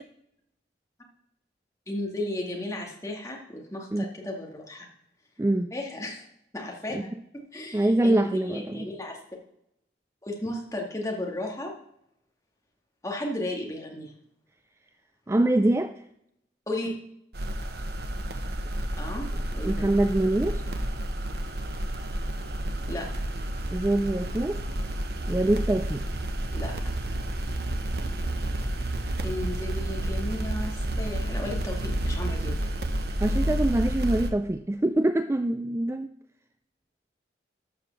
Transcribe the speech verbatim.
انزلي يا جميلة على الساحة واتمخطر كده بالراحة. امم عارفاها عارفاها عايزة اللحن انزلي بقى يا طبعا. جميلة على الساحة واتمخطر كده بالراحة، او حد رايق بيغنيها. عمرو دياب، قولي. اه قولي. محمد منير، لا جورج وسوف، وليد توفيق. لا انزلي يا جميلة على الساحة، لا وليد توفيق مش عمرو دياب. عشان كده ما فيش من وليد توفيق.